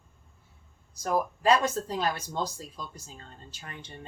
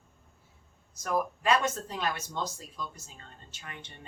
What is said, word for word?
So that was the thing I was mostly focusing on and trying to